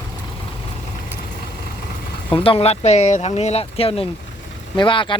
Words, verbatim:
ผมต้องลัดไปทางนี้แล้วเที่ยวหนึ่งไม่ว่ากัน